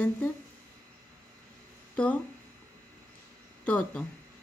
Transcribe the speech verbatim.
το, τότο.